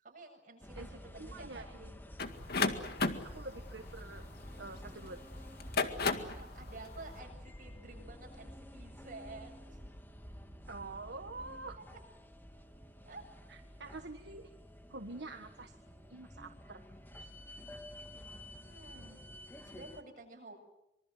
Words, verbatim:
Kamu yang N C D sebut tadi siapa? Aku lebih prefer uh, satu dua. Ada apa N C T Dream banget N C T Z. Oh. Kakak sendiri hobinya apa sih? Ini masa aku terus. Hmm. Sebenarnya mau ditanya hobi